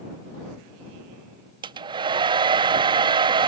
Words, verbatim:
(no speech)